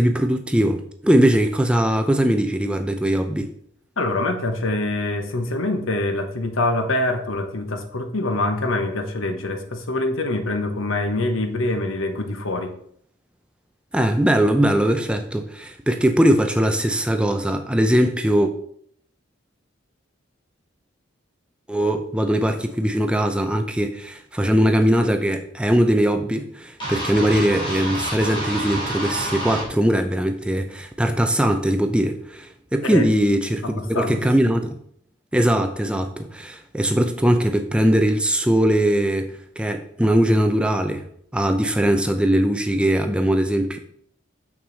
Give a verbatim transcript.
più produttivo. Tu invece che cosa, cosa mi dici riguardo ai tuoi hobby? Allora, a me piace essenzialmente l'attività all'aperto, l'attività sportiva, ma anche a me mi piace leggere. Spesso e volentieri mi prendo con me i miei libri e me li leggo di fuori. Eh, bello, bello, perfetto. Perché pure io faccio la stessa cosa. Ad esempio, vado nei parchi qui vicino casa, anche facendo una camminata che è uno dei miei hobby, perché a mio parere ehm, stare sempre chiusi dentro queste quattro mura è veramente tartassante, si può dire. E Eh, quindi cerco di fare qualche abbastanza, sì. camminata. Esatto, esatto. E soprattutto anche per prendere il sole, che è una luce naturale, a differenza delle luci che abbiamo ad esempio